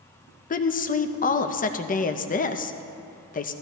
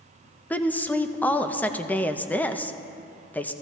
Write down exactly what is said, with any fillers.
Couldn't sleep all of such a day as this. They